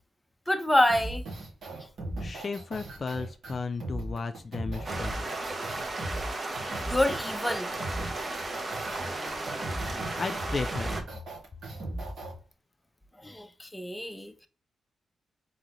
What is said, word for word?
But why? Safer cults fun to watch them struggle. You're evil. I prefer. Okay.